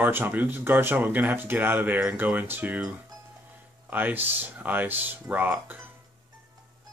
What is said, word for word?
Garchomp. We looked at Garchomp. I'm going to have to get out of there and go into Ice, Ice, Rock.